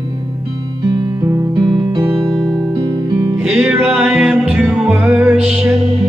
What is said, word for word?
Here I am to worship,